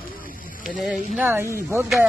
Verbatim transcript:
એટલે ઈના ઈ ગોદડા